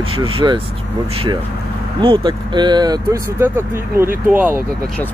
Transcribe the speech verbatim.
Жесть вообще. Ну, так, э, то есть вот этот, ну, ритуал, вот этот сейчас